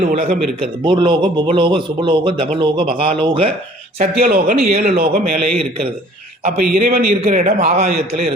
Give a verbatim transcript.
உலகம் இருக்குது. பூர்லோகம், புபலோகம், சுபலோகம், தபலோக, மகாலோக, சத்தியலோகன்னு ஏழு லோகம் மேலேயே இருக்கிறது. அப்போ இறைவன் இருக்கிற இடம் ஆகாயத்தில் இருக்கு.